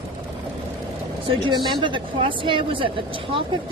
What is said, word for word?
So yes. Do you remember the crosshair was at the top of the